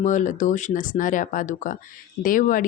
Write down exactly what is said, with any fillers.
मल दोष नसणाऱ्या पादुका देववाडी